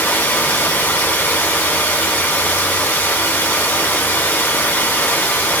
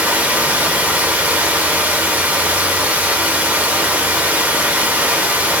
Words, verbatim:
(no speech)